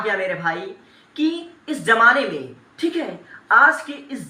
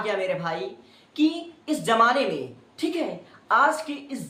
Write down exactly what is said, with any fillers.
क्या मेरे भाई कि इस जमाने में, ठीक है, आज की इस